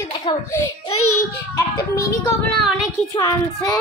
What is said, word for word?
দেখাবো। ওই একটা মিনি কবলা অনেক কিছু আনছে।